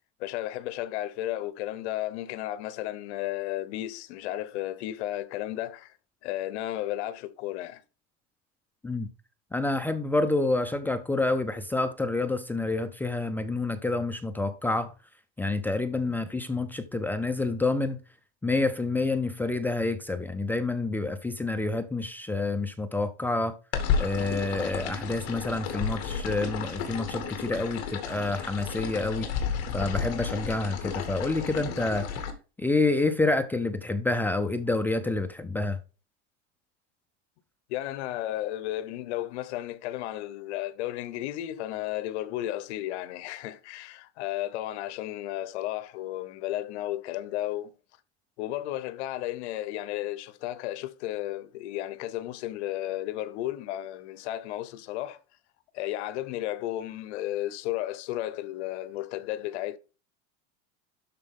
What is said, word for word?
بش- بحب اشجع الفرق والكلام ده. ممكن العب مثلا آه، بيس، مش عارف، آه، فيفا الكلام ده. آه، انما ما بلعبش الكوره يعني. مم. انا احب برضو اشجع الكوره قوي، بحسها اكتر رياضه السيناريوهات فيها مجنونه كده ومش متوقعه. يعني تقريبا ما فيش ماتش بتبقى نازل ضامن مية في المية ان الفريق ده هيكسب. يعني دايما بيبقى فيه سيناريوهات مش مش متوقعه. آه، احداث مثلا في الماتش، آه، في ماتشات كتيره قوي بتبقى حماسيه قوي، فبحب اشجعها كده. فقول لي كده انت، ايه ايه فرقك اللي بتحبها او ايه الدوريات اللي بتحبها؟ يعني انا ب- لو مثلا نتكلم عن الدوري الانجليزي فانا ليفربولي اصيل يعني. آه، طبعا عشان صلاح ومن بلدنا والكلام ده و... وبرضه بشجعها لان يعني شفتها ك... شفت يعني كذا موسم لليفربول مع- من ساعه ما وصل صلاح. آه، يعني عجبني لعبهم، آه، سرعه سرعه المرتدات بتاعتهم.